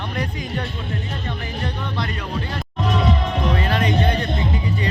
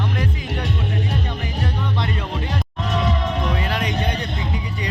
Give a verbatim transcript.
আমরা এসে এনজয় করতে, ঠিক আছে? আমরা এনজয় করে বাড়ি যাবো, ঠিক আছে? তো এনার এই জায়গায় যে পিকনিকের যে